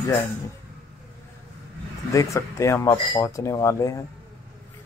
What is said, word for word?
जाएंगे। देख सकते हैं हम अब पहुंचने वाले हैं।